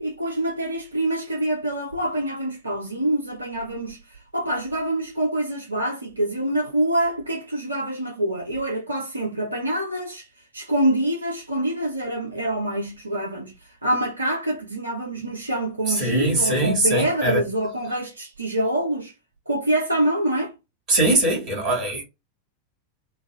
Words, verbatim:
e com as matérias-primas que havia pela rua. Apanhávamos pauzinhos, apanhávamos... Opa, jogávamos com coisas básicas. Eu na rua, o que é que tu jogavas na rua? Eu era quase sempre apanhadas, escondidas. Escondidas era, era o mais que jogávamos. A macaca, que desenhávamos no chão com, sim, com sim, pedras sim. ou com restos de tijolos, com o que viesse à mão, não é? Sim, sim.